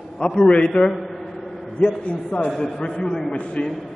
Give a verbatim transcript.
Operator, get inside this refueling machine.